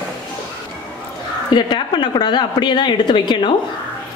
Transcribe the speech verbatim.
இதை டேப் பண்ணக்கூடாது, அப்படியே தான் எடுத்து வைக்கணும்.